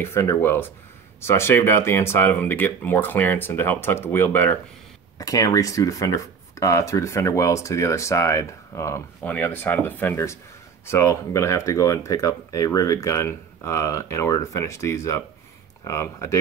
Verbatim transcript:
fender wells. So I shaved out the inside of them to get more clearance and to help tuck the wheel better. I can't reach through the fender uh, through the fender wells to the other side, um, on the other side of the fenders. So I'm gonna have to go and pick up a rivet gun uh, in order to finish these up. Um, I did